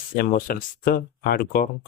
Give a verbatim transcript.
ఎమోషన్స్తో ఆడుకో